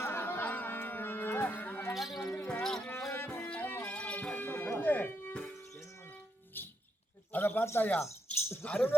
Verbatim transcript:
அத பார்த்தாயா?